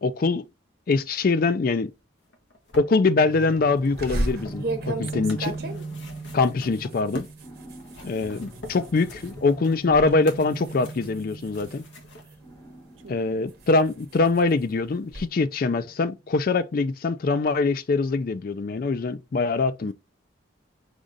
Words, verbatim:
Okul Eskişehir'den, yani okul bir beldeden daha büyük olabilir bizim fakültenin içi. Kampüsün içi pardon. Ee, çok büyük. Okulun içine arabayla falan çok rahat gezebiliyorsun zaten. Ee, tram, tramvayla gidiyordum. Hiç yetişemezsem, koşarak bile gitsem tramvayla eşdeğer hızla gidebiliyordum yani. O yüzden bayağı rahattım.